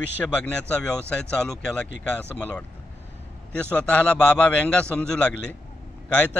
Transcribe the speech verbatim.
भविष्य बघण्याचा व्यवसाय चालू केला की काय असं मला वाटतं। ते स्वतःला बाबा व्यंगा समजू लागले, काय तर